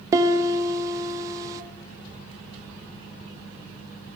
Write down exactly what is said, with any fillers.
(no speech)